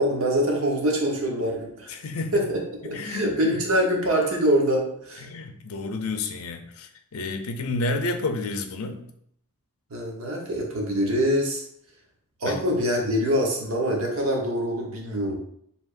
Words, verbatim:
Oğlum ben zaten havuzda çalışıyordum her gün. Benim için her gün partiydi orada. Doğru diyorsun ya. Ee, peki nerede yapabiliriz bunu? Ha, nerede yapabiliriz? Ben Aklıma bir yer geliyor aslında ama ne kadar doğru olur bilmiyorum.